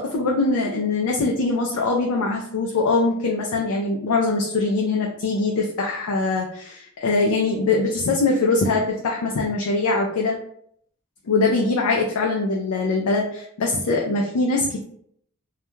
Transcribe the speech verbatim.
أقصد برضه إن إن الناس اللي بتيجي مصر آه بيبقى معاها فلوس، وآه ممكن مثلًا يعني معظم السوريين هنا بتيجي تفتح آآ يعني ب بتستثمر فلوسها، تفتح مثلًا مشاريع أو كده، وده بيجيب عائد فعلًا لل للبلد، بس ما في ناس